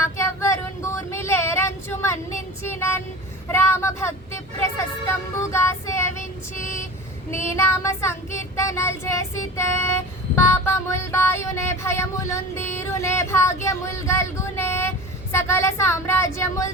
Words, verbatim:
నాకెవ్వరున్బూర్మిలేరంచు మన్నించినన్ రామ భక్తి ప్రశస్తంబుగా సేవించి నీ నామ సంకీర్తనల్ చేసితే పాపముల్ బాయునే భయములుందీరునే భాగ్యముల్ గల్గునే సకల సామ్రాజ్యముల్